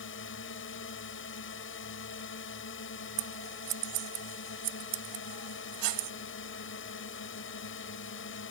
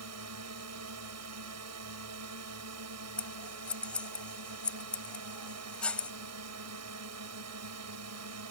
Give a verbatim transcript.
(no speech)